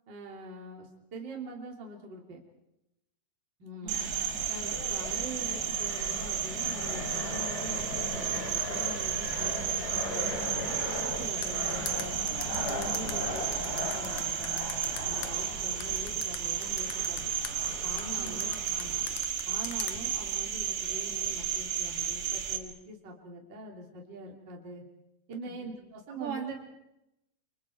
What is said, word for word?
அ தெரியாம தான் சமைச்சு குடுப்பேன். ஆமா. அ இப்ப அதுவும் எனக்கு சொல்லணும் அப்டின்னா, அந்த காரமாவே அது வந்து சாப்பிட மாட்டாங்க. எங்க வீட்டுக்காரங்க எங்க வீட்டுக்காரர் இறந்து இருக்காரு. ஆனாலும் ஆமா. ஆனாலும் அவங்க வந்து எனக்கு வேணும் அப்டின்னு சொல்லுவாங்க. "இப்ப அத்த இட்லி சாப்பிடுங்க அத்த, அது சரியா இருக்காது." என்ன இந்த பசங்க அப்போ வந்து வந்து